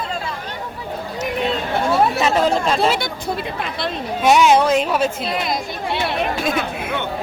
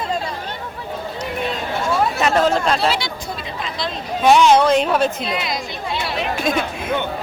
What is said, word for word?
Tata বলো tata. ছবিটা তাকাবি না। হ্যাঁ ও এইভাবে ছিল।